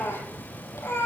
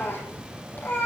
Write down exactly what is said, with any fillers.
(no speech)